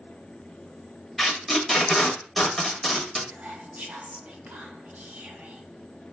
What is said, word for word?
You have just become eerie.